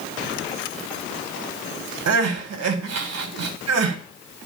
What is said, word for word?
(no speech)